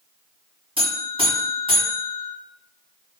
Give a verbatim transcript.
(no speech)